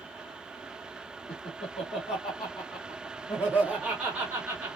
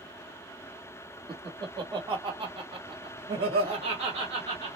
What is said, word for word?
(no speech)